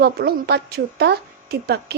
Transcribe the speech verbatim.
dua puluh empat juta dibagi